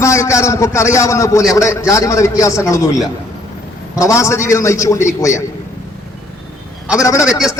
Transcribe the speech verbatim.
വിഭാഗക്കാരെ നമുക്കൊക്കെ അറിയാവുന്ന പോലെ അവിടെ ജാതിമത വ്യത്യാസങ്ങളൊന്നുമില്ല. പ്രവാസ ജീവിതം നയിച്ചുകൊണ്ടിരിക്കുകയാണ്. അവരവിടെ വ്യത്യസ്ത